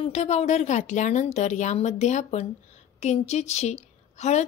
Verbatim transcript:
सुंठ powder घातल्यानंतर यामध्ये आपण किंचितशी हळद